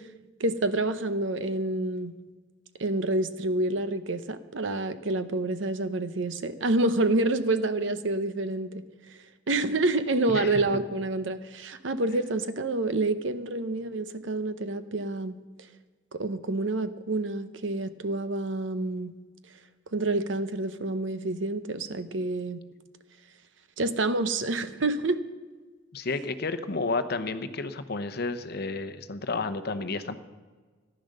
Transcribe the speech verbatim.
que está trabajando en, en redistribuir la riqueza para que la pobreza desapareciese. A lo mejor mi respuesta habría sido diferente. En lugar de la vacuna contra... Ah, por cierto, han sacado, leí que en Reino Unido habían sacado una terapia co- como una vacuna que actuaba mm, contra el cáncer de forma muy eficiente. O sea que ya estamos. Sí, hay, hay que ver cómo va. También vi que los japoneses eh, están trabajando también y ya están